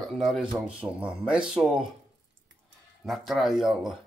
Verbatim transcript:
narezal som mäso, nakrájal